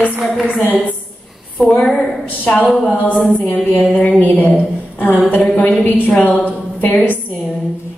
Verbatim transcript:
This represents four shallow wells in Zambia that are needed, um, that are going to be drilled very soon.